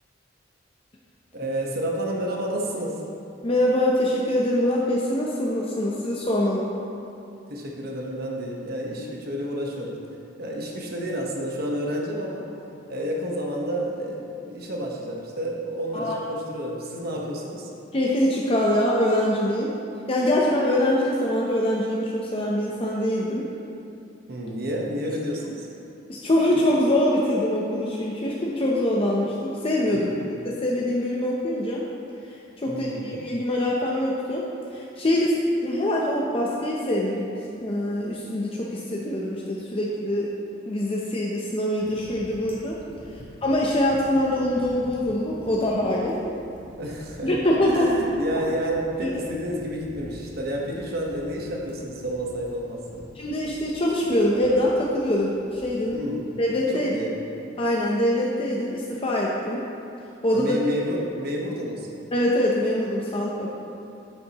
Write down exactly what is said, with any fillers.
Ee, Serap Hanım merhaba, nasılsınız? Merhaba, teşekkür ederim. Murat Bey, siz nasılsınız? Sizi sormalı. Teşekkür ederim, ben deyim. Ya iş güç öyle uğraşıyorum. Ya iş güçle değil aslında, şu an öğrenciyim ama e, yakın zamanda e, işe başlayacağım işte. Onlar için koşturuyorum. Siz ne yapıyorsunuz? Keyfini çıkar ya öğrenciliği. Yani gerçi ben öğrenci zamanında öğrenciliğimi çok seven bir insan değildim. Hmm, niye? Niye öyle diyorsunuz? Çok çok zor bitirdim okulu çünkü. Çok zorlanmıştım. Sevmiyordum. De sevmediğim bölümü okuyunca çok da Hmm. ilgim alakam yoktu. Şey, herhalde o baskıyı sevdim. Ee, üstümde çok hissediyordum işte sürekli vizesiydi, sınavıydı, şuydu, buydu. Ama iş hayatından da umduğumu buldum mu? O da hali. Ya yani pek istediğiniz gibi gitmemiş işler. Ya peki şu an ne, ne iş yapıyorsunuz sorma sayıp olmazsa? Şimdi işte çalışmıyorum, evden takılıyorum. Şeydim, Hmm, çok devletteydim. iyi. Aynen devletteydim, istifa ettim. Orada Me da memur, memurdunuz. evet evet memurdum, sağlık bakanı.